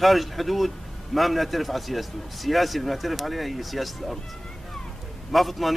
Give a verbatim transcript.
خارج الحدود ما بنعترف على سياسته، السياسة اللي بنعترف عليها هي سياسة الأرض. ما في